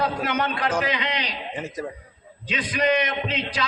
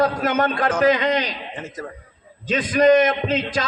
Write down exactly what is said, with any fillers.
नमन करते हैं जिसने अपनी